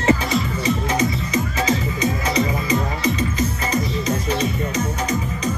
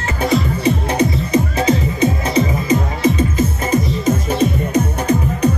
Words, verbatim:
(no speech)